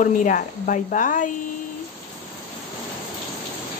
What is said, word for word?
por mirar. Bye bye.